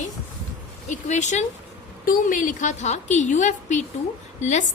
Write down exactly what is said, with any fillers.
equation two में लिखा था कि U F P to less